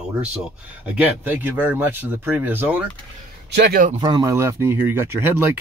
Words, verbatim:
owner. So again, thank you very much to the previous owner. Check out in front of my left knee here, you got your headlight